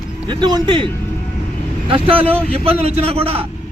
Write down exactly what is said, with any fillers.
ఎటువంటి కష్టాలు ఇబ్బందులు వచ్చినా కూడా